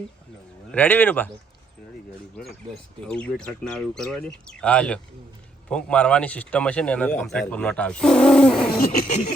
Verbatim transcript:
Ready Vinubha? Ready ready બરાબર. બસ આવું બેટ હક ના એવું કરવા દે. હા લ્યો ફૂંક મારવાની સિસ્ટમ હશે ને એના કોન્ટેક્ટ પર નોટ આવશે.